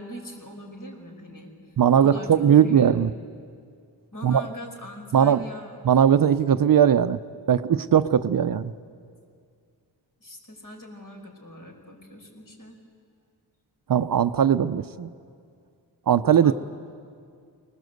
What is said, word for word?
için olabilir mi? Hani o Manavgat kadar çok çok büyük bir yer mi? bilmiyorum. Mana- Manavgat, Manav Antalya, Manavgat'ın iki katı bir yer yani. Belki üç dört katı bir yer yani. işte sadece Manavgat olarak bakıyorsun işe. Tamam, Antalya'da diyorsun. Antalya'da